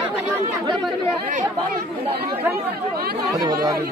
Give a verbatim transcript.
बोलो बोलो आगे